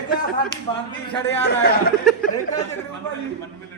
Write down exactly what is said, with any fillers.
ਸਾਡੀ ਬੰਦ ਹੀ ਛੜਿਆ ਨਾ ਦੇਖਾ ਜਗਰੂ ਭਾਜੀ